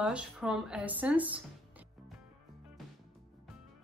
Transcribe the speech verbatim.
blush from Essence.